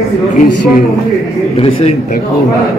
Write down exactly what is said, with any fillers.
che si presenta come